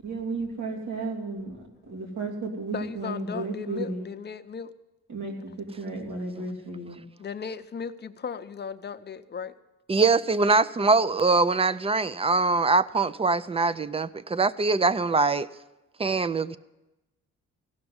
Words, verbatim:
Yeah, when you first have them, the first couple weeks. So you gonna dump the milk, the net milk? It makes them saturate while they breastfeed. The next milk you pump, you gonna dump that, right? Yeah, see, when I smoke, uh, when I drink, um, I pump twice and I just dump it. Because I still got him, like, canned milk.